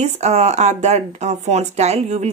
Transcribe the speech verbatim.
is uh, at the uh, font style, you will